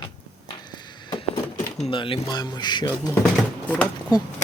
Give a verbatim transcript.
Далі маємо ще одну коробку.